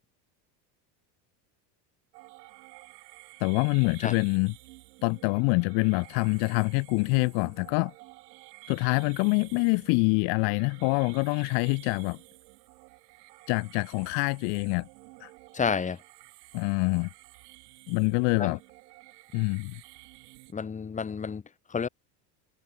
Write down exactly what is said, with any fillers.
แต่ว่ามันเหมือนจะเป็น ตอน แต่ว่าเหมือนจะเป็นแบบทำ จะทำแค่กรุงเทพก่อน แต่ก็ สุดท้ายมันก็ไม่ ไม่ได้ฟรีอะไรนะ เพราะว่ามันก็ต้องใช้จากแบบ จาก จากของค่ายตัวเองอะ ใช่ครับ เออ มันก็เลยแบบ อืม มัน มัน มัน เขาเรียก